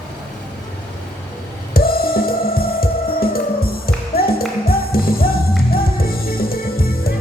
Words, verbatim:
(no speech)